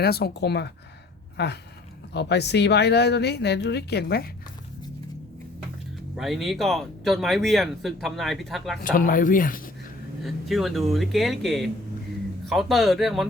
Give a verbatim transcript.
นะทรงกลมอ่ะอ่ะต่อไปสี่ใบเลยตัวนี้ไหนดูที่เก่งไหมใบนี้ก็จดหมายเวียนศึกทำนายพิทักษ์รักษาจดหมายเวียนชื่อมันดูลิเกลิเกเคาน์เตอร์เรื่องมอน